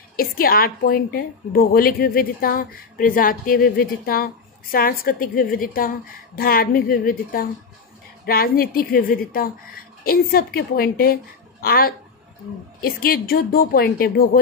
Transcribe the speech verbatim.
इसके आठ पॉइंट है। भौगोलिक विविधता, प्रजातीय विविधता, सांस्कृतिक विविधता, धार्मिक विविधता, राजनीतिक विविधता, इन सब के पॉइंट है। इसके जो दो पॉइंट है भौगोलिक